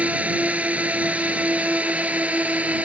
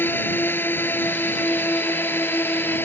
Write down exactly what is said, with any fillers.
(no speech)